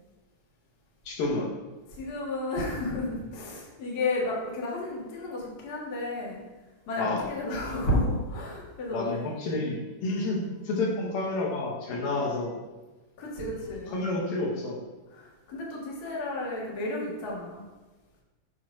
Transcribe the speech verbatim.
지금은? 지금은 이게 나 이렇게 나 사진 찍는 거 좋긴 한데 만약 아, 어떻게 되더라고. 그래서 맞아. 확실히 휴대폰 카메라가 잘 나와서 그치 그치. 카메라가 필요 없어. 근데 또 디에스엘알의 그 매력이 있잖아.